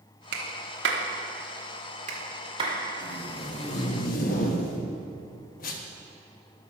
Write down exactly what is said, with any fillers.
(no speech)